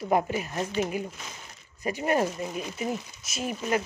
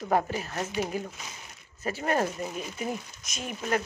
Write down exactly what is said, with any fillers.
तो बाप रे हंस देंगे लोग, सच में हंस देंगे, इतनी चीप लग